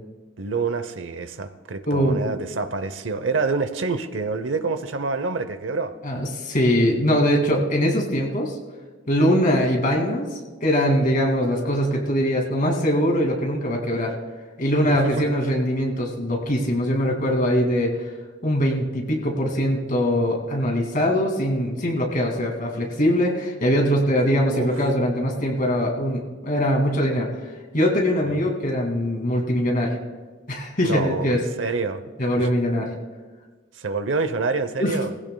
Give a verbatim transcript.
Luna, sí, esa criptomoneda Uh, desapareció. Era de un exchange que olvidé cómo se llamaba el nombre que quebró. ah, sí, no, de hecho, en esos tiempos, Luna y Binance eran, digamos, las cosas que tú dirías lo más seguro y lo que nunca va a quebrar. Y Luna ofrecía unos rendimientos loquísimos. Yo me recuerdo ahí de un veintipico por ciento anualizado, sin, sin bloqueo, o sea, flexible. Y había otros, de, digamos, si bloqueados durante más tiempo, era, un, era mucho dinero. Yo tenía un amigo que era multimillonario y le, No, ¿en que serio? se volvió millonario. ¿Se volvió millonario en serio?